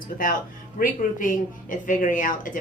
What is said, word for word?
without regrouping and figuring out a different